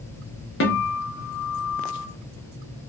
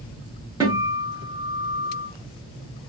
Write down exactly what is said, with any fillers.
(no speech)